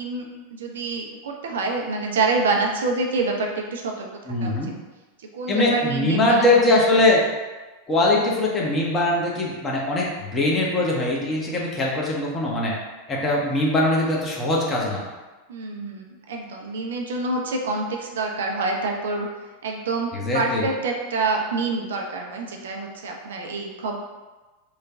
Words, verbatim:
উম যদি করতে হয় মানে যারাই বানাচ্ছে ওদেরকে এই ব্যাপারটা একটু সতর্ক থাকা হুম, হুম। উচিত। যে কোন এমনি পেপার নিয়ে নিয়ে মিমারদের বানানো যে হচ্ছে। আসলে কোয়ালিটিফুল একটা মিম বানানোতে কি মানে অনেক ব্রেইন এর প্রয়োজন হয়। এই জিনিসটা কি আপনি খেয়াল করেছেন কখনো? মানে একটা মিম বানানো কিন্তু এত সহজ কাজ না। হুম, হুম। একদম। মিমের জন্য হচ্ছে কনটেক্সট দরকার হয়। তারপর একদম এক্সাক্টলি। পারফেক্ট একটা মিম দরকার হয়। যেটা হচ্ছে আপনার এই খব